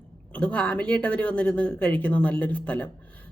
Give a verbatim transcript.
അത് ഫാമിലിയായിട്ട് അവർ വന്നിരുന്ന് കഴിക്കുന്ന നല്ലൊരു സ്ഥലം.